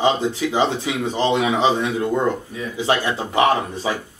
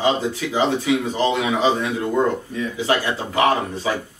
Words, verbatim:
other, te the other team is all the way on the other end of the world. Yeah. It's like at the bottom. It's like